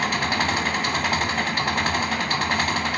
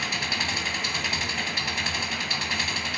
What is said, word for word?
(no speech)